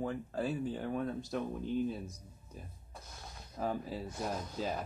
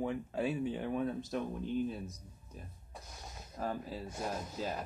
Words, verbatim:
One, I think the other one I'm still waiting is death. Um, is uh, death.